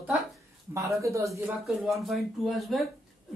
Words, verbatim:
অর্থাৎ বারো কে দশ দিয়ে ভাগ করলে ওয়ান পয়েন্ট টু আসবে,